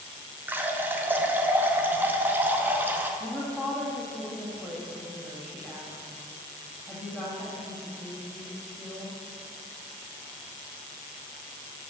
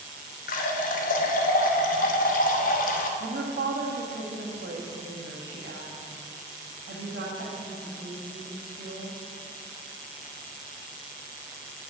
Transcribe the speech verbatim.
And her father has taken the place of her, she asked. Have you got that piece of news for me still?